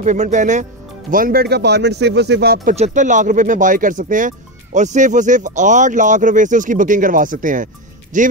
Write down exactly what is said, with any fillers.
Payment plan है। One bed का apartment सिर्फ और सिर्फ आप पचहत्तर लाख रुपए में बाय कर सकते हैं और सिर्फ और सिर्फ आठ लाख रुपए से उसकी बुकिंग करवा सकते हैं। जी